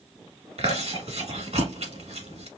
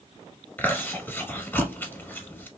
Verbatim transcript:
(no speech)